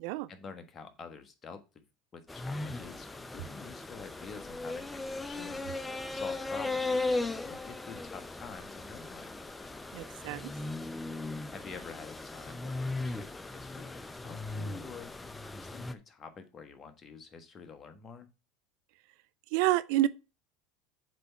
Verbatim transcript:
Yeah. and learning how others dealt th- with challenges can give you useful ideas on how to handle fear and solve problems or get through tough times in your own life. Makes sense. Have you ever had a time when reading a book history just helped you, or is there a topic where you want to use history to learn more? Yeah, you know